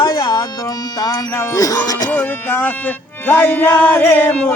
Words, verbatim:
আদম তানাউর কাছে যাই না রে।